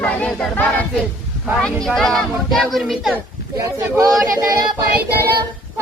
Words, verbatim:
झाले दरबाराचे, खाणी गळा मोठ्या गुरमीत, त्याचे घोडे दळ पायी दळ